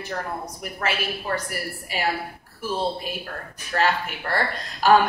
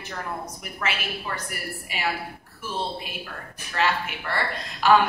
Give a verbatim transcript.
journals with writing courses and cool paper, graph paper. Um,